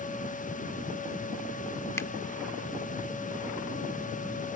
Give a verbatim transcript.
(no speech)